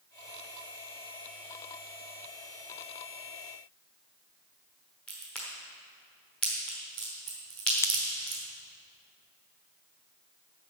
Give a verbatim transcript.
(no speech)